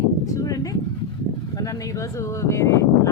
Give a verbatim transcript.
చూడండి, మనం ఈరోజు వేరే